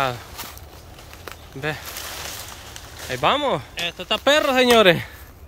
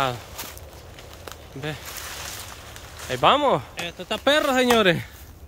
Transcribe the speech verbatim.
Ve. Ahí vamos. Esto está perro, señores.